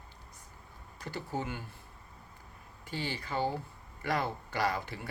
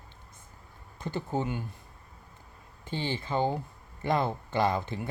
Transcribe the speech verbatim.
พุทธคุณที่เขาเล่ากล่าวถึง